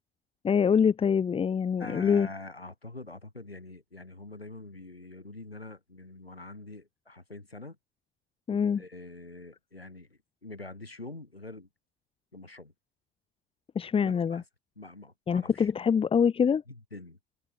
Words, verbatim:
آآ قُل لي طيب إيه يعني ليه؟ آآ أعتقد أعتقد يعني يعني هُم دايمًا بيقولوا لي إن أنا من وأنا عندي حرفيًا سَنة إمم. آآ يعني ما بيعدّيش يوم غير لمّا أشربه. اشمعنى بس ده؟ وعسل، ما ما ما يعني كنت أعرفش. بتحبه أوي كده؟ جدًا.